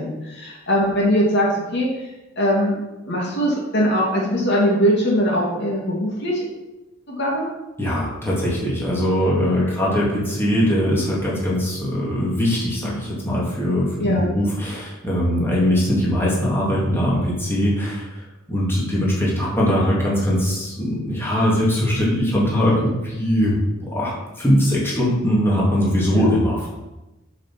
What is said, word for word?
Ähm, wenn du jetzt sagst, okay, ähm, machst du es denn auch also, bist du an den Bildschirm dann auch, äh, beruflich zugange? Ja, tatsächlich. Also, äh, grad der P C, der ist halt ganz, ganz, äh, wichtig, sage ich jetzt mal, für für den Ja. Beruf. Ähm, eigentlich sind die meisten Arbeiten da am P C und dementsprechend hat man da halt ganz, ganz, ja, selbstverständlich am Tag irgendwie, boah, fünf, sechs Stunden hat man sowieso Ja. immer.